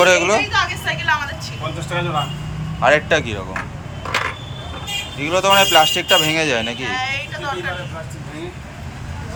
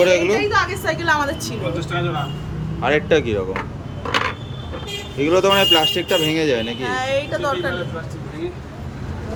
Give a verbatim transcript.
করে এগুলো এই তো আগের সাইকেল আমাদের ছিল পঞ্চাশ টাকা জোড়া। আরেকটা কি রকম? এগুলো তো মানে প্লাস্টিকটা ভেঙে যায় নাকি? হ্যাঁ এইটা দরকার প্লাস্টিক ভেঙে